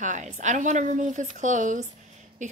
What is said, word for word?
ties. I don't want to remove his clothes